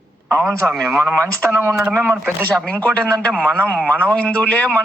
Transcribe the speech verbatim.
అవును స్వామి, మనం మంచితనంగా ఉండడమే మన పెద్ద శాపం. ఇంకోటి ఏంటంటే మనం మనం హిందువులే